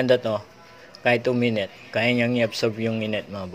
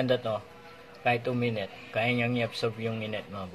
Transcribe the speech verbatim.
Ganda to. Kahit two minute, kaya niyang i-absorb yung init mga